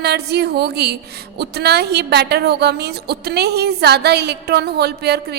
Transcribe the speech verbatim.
energy होगी उतना ही better होगा, मीन्स उतने ही ज़्यादा इलेक्ट्रॉन होल पेयर